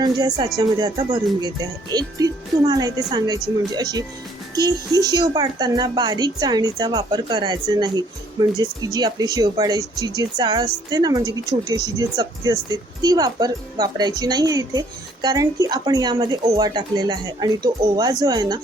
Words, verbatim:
ज्या साच्यामध्ये आता भरून घेते आहे. एक टीप तुम्हाला इथे सांगायची म्हणजे अशी की ही शेव पाडताना बारीक चाळणीचा वापर करायचा नाही. म्हणजेच की जी आपली शेव पाडायची जी चाळ असते ना, म्हणजे की छोटी अशी जी चकती असते ती वापर वापरायची नाही आहे इथे. कारण की आपण यामध्ये ओवा टाकलेला आहे आणि तो ओवा जो आहे ना